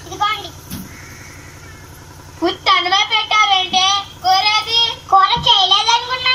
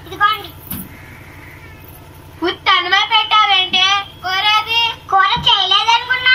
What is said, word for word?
ఇదిగోండి. ఉత్త అనుమతి పెట్టావేంటే? కోరేది కూర చేయలేదనుకున్నా.